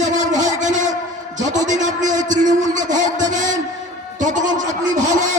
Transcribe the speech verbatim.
আমার ভয় কেন? যতদিন আপনি ওই তৃণমূলকে ভোট দেবেন ততক্ষণ আপনি ভালো